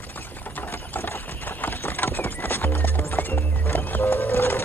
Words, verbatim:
(no speech)